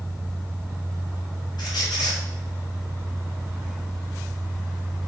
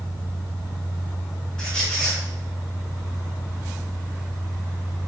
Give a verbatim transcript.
(no speech)